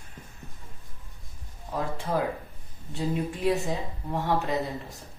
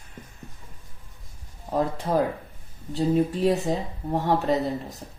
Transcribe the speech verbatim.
और थर्ड जो न्यूक्लियस है वहाँ प्रेजेंट हो सकता है।